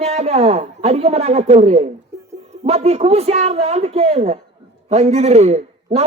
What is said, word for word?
ಅಡಿಗೆ ಮಾಡಾಕತ್ತಲ್ರಿ ಮತ್ ಈ ಕೂಸಿ ಯಾರ್ದ ಅಂತ ಕೇಳಿದೆ ತಂಗಿದ್ರಿ